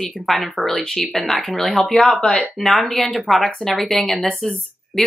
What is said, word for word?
You can find them for really cheap and that can really help you out. But now I'm getting into products and everything, and this is, these